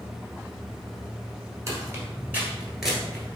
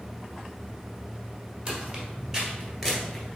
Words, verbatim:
(no speech)